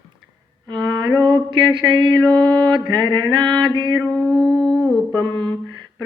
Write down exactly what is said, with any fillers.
आलोक्य शैलोद्धरणादिरूपं